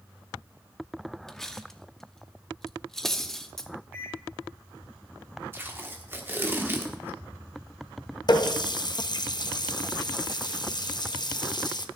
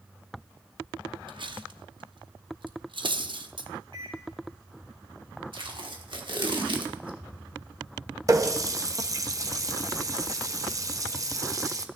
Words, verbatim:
(no speech)